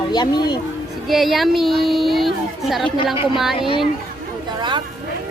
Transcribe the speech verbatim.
Yummy. Sige, yummy. Sarap nilang kumain. Sarap.